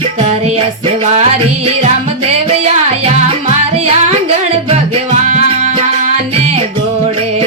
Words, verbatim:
करे सवारी रामदेव आया मारे आंगण भगवान घोड़े